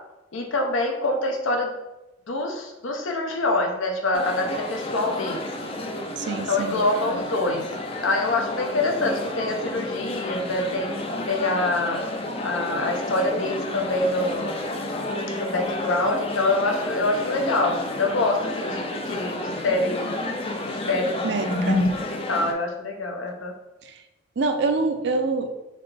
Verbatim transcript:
E também conta a história dos, dos cirurgiões, né? Tipo, a, a da vida pessoal deles. Sim, Então sim. engloba os dois. Aí eu acho bem interessante que tem as cirurgias, né? Tem, tem a, a, a história deles também no, no background. Então eu acho, eu acho legal. Eu gosto assim, de, de, de série, série Médica. e tal. Eu acho legal. Uhum. Não, eu não. Eu,